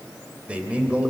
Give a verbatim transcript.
They mingle